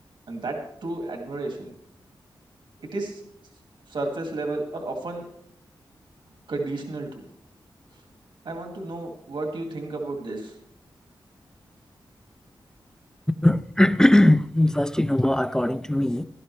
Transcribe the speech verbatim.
and that true admiration, it is surface level or often conditional too. I want to know what you think about this. First, you know, according to me,